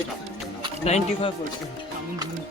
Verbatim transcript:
ninety five percent